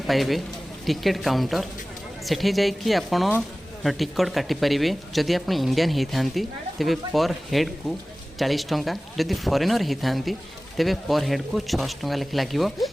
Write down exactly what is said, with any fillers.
पाइबे ticket counter सेठी जाइए आपण टिकट काटी पारिबे। जदि आप इंडियन होती तेबे पर हेड को चालीस टंका, जदि फॉरेनर होती तेबे पर हेड को छह टंका लेखे लगे।